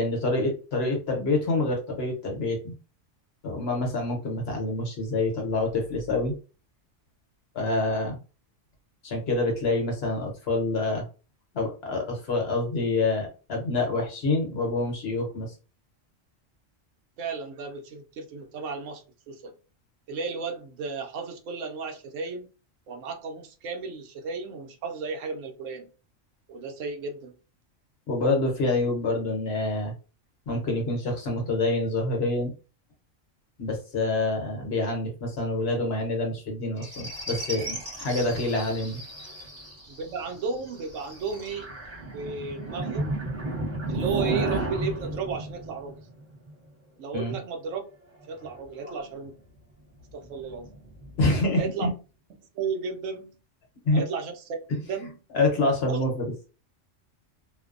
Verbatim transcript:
إن طريقة طريقة تربيتهم غير طريقة تربيتنا. هما مثلا ممكن ما تعلموش ازاي يطلعوا طفل سوي، عشان كده بتلاقي مثلا أطفال أو أطفال قصدي أبناء وحشين وأبوهم شيوخ مثلا. فعلا ده بتشوف كتير في المجتمع المصري خصوصا، تلاقي الواد حافظ كل أنواع الشتايم ومعاه قاموس كامل للشتايم ومش حافظ أي حاجة من القرآن، وده سيء جدا. وبرضه في عيوب برضه، إن ممكن يكون شخص متدين ظاهريا بس بيعنف مثلا ولاده، مع إن ده مش في الدين أصلا، بس حاجة دخيلة علينا. بيبقى عندهم بيبقى عندهم إيه في دماغهم اللي هو إيه، رب الابن اضربه عشان يطلع راجل، لو مم. ابنك ما اتضربش مش هيطلع راجل، هيطلع شرموط. استغفر الله العظيم. هيطلع سيء جدا، هيطلع شخص سيء جدا، اطلع شرموفرز.